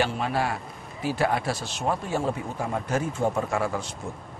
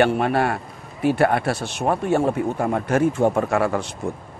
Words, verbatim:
yang mana tidak ada sesuatu yang lebih utama dari dua perkara tersebut.